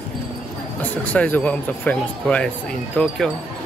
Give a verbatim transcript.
A success is one of the famous places in Tokyo.